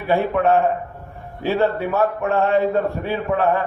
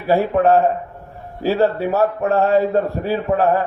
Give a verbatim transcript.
कहीं पड़ा है, इधर दिमाग पड़ा है, इधर शरीर पड़ा है।